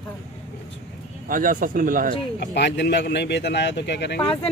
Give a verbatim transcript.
आज आश्वासन मिला है। अब पाँच दिन में अगर नहीं वेतन आया तो क्या करेंगे?